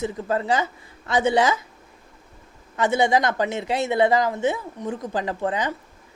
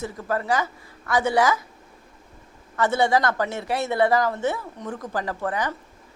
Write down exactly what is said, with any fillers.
இருக்குது பாருங்கள், அதில் அதில் தான் நான் பண்ணியிருக்கேன். இதில் தான் நான் வந்து முறுக்கு பண்ண போகிறேன்.